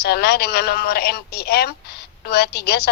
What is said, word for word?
sana dengan nomor N P M dua tiga satu